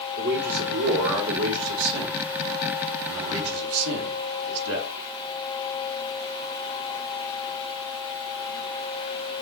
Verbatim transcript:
The wages of war are the wages of sin. And the wages of sin is death.